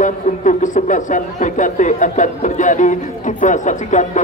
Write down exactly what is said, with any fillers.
Dan untuk kesebelasan P K T akan terjadi, kita saksikan